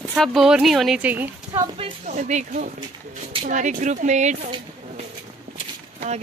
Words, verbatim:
सब बोर नहीं होने चाहिए। देखो हमारे ग्रुप मेट्स